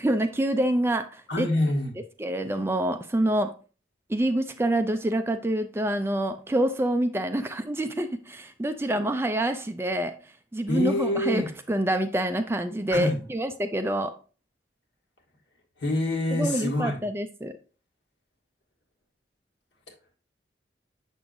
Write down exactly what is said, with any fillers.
ような宮殿があ、えええできるんえ。ですけれども、その入り口からどちらかというと、あの、競争みたいな感じで、どちらも早足で、自分の方が早く着ええ。くんだみたいな感じで行きましたけど。すへえ、ごいすごい。良かったです。